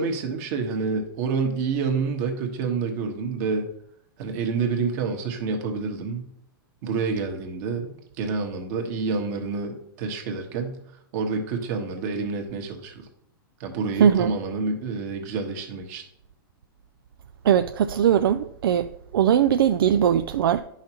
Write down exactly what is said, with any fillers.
Demek istediğim şey hani oranın iyi yanını da kötü yanını da gördüm ve hani elimde bir imkan olsa şunu yapabilirdim. Buraya geldiğimde genel anlamda iyi yanlarını teşvik ederken oradaki kötü yanları da elimine etmeye çalışırdım. Yani Hı burayı hı. tamamen mü- e, güzelleştirmek için. Evet, katılıyorum. Ee, olayın bir de dil boyutu var.